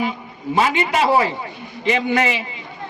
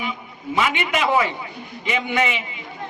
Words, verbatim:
માનીતા હોય એમને